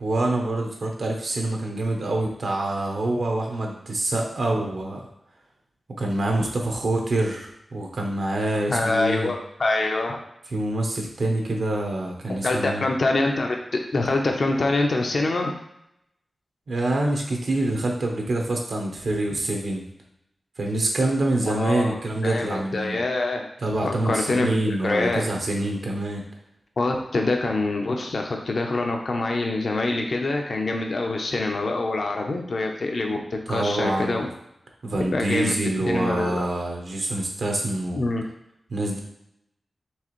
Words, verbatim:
وانا برضه اتفرجت عليه في السينما، كان جامد قوي، بتاع هو واحمد السقا و... وكان معاه مصطفى خاطر، وكان معاه اسمه ايوه ايه، ايوه. في ممثل تاني كده، كان دخلت اسمه افلام ايه. تانية انت في... دخلت افلام تانية انت في السينما؟ يا مش كتير، دخلت قبل كده فاست اند فيريوس سبعة. فاهم الكلام ده من زمان، اه الكلام ده يطلع جامد ده، من ياه تبع تمن فكرتني سنين ولا تسع بالذكريات. سنين كمان. الوقت ده كان، بص ده كنت داخل انا وكام عيل زمايلي كده، كان جامد قوي السينما بقى، والعربيات وهي بتقلب وبتتكسر كده، طبعا فان وتبقى جامد ديزل السينما. وجيسون ستاسم مم. والناس دي.